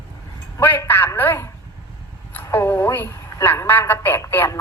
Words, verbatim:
ไม่ได้ตามเลยโอ้ยหลังบ้านก็แตกเตียน